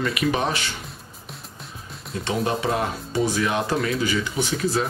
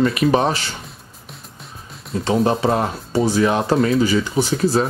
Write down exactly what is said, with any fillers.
aqui embaixo. Então dá pra posear também do jeito que você quiser.